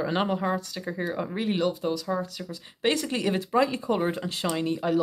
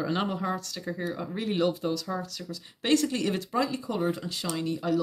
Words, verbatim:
enamel heart sticker here. I really love those heart stickers. Basically, if it's brightly coloured and shiny, I love